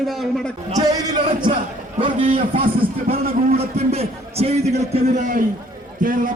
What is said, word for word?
ജയിലിലടച്ച വർഗീയ ഫാസിസ്റ്റ് ഭരണകൂടത്തിന്റെ ചെയ്തികൾക്കെതിരായി കേരള